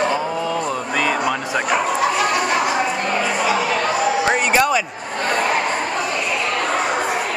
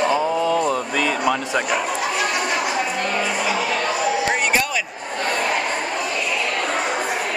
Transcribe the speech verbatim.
All of the, minus that guy. Where are you going?